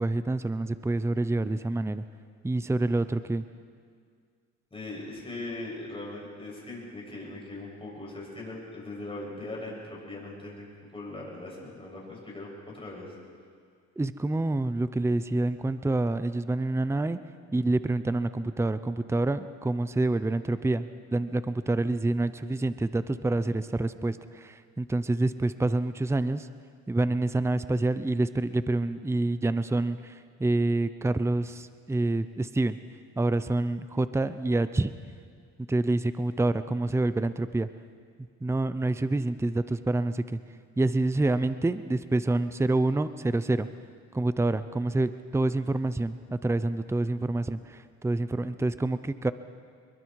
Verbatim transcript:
lenguaje tan solo no se puede sobrellevar de esa manera. Y sobre lo otro que, Eh, es que realmente, es que me quedé, me quedé un poco, o sea, es que la- desde la idea de la entropía no entendí un poco la, la escena, ¿me la puedo explicar un- otra vez? es como lo que le decía en cuanto a ellos van en una nave y le preguntan a una computadora, computadora, ¿cómo se devuelve la entropía? La, la computadora les dice, no hay suficientes datos para hacer esta respuesta. Entonces después pasan muchos años, y van en esa nave espacial y, les, pre- le pregun- y ya no son eh, Carlos, eh, Steven, ahora son J y H. Entonces le dice computadora, ¿cómo se devuelve la entropía? No, no hay suficientes datos para no sé qué. Y así sucesivamente, después son cero uno cero cero. Computadora, ¿cómo se ve? Todo es información, atravesando todo es información, todo es informa- Entonces como que ca-